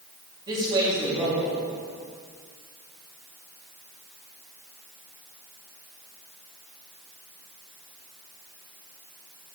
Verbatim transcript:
This way is the road.